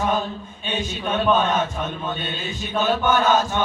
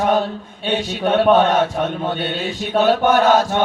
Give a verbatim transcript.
এই শীতল পরা ছল মোদের এই শীতল পরা ছল।